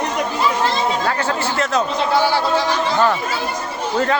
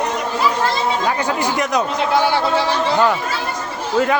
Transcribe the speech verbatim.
লাখের সাথে দিয়ে দাও। হ্যাঁ ওই